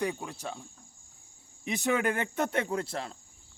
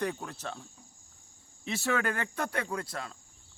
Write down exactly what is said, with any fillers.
രക്തത്തെക്കുറിച്ചാണ്, ഈശോയുടെ രക്തത്തെക്കുറിച്ചാണ്.